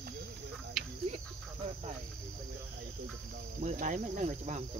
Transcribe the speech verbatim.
mưa đáy mới đang là cho bằng